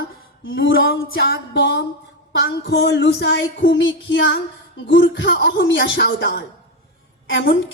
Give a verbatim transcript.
মুরং চাক বম পাংখো লুসাই খুমি খিয়াং গুর্খা অহমিয়া সাঁওতাল এমন